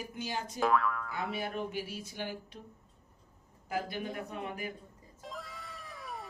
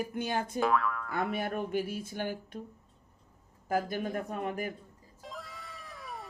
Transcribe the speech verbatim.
নিয়ে আছে, আমি আরও বেরিয়েছিলাম একটু, তার জন্য দেখো আমাদের